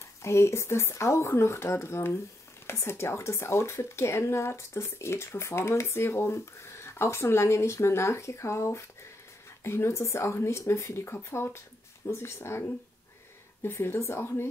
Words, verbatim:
Ey, ist das auch noch da drin? Das hat ja auch das Outfit geändert. Das Age Performance Serum. Auch schon lange nicht mehr nachgekauft. Ich nutze es auch nicht mehr für die Kopfhaut, muss ich sagen. Mir fehlt es auch nicht.